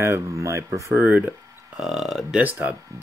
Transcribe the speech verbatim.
have my preferred uh, desktop